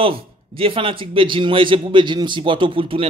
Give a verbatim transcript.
Des fanatiques Bedjin, moi, c'est pour Bedjin, si pour tout tourner